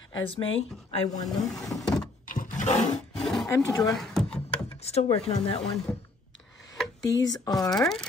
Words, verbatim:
Esme, I won them. Empty drawer. Still working on that one. These are